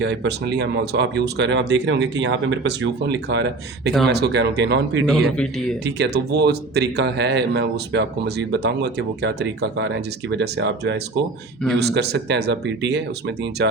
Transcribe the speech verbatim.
I personally I am also, आप use कर रहे हो, आप देख रहे होंगे कि यहाँ पे मेरे पास यू फोन लिखा आ रहा है, लेकिन हाँ, मैं इसको कह रहा हूँ कि नॉन पी टी है, ठीक है। तो वो तरीका है, मैं उस पर आपको मज़ीद बताऊँगा कि वो क्या तरीका कार है जिसकी वजह से आप जो है इसको यूज़ कर सकते हैं एज अ पी टी है। उसमें तीन चार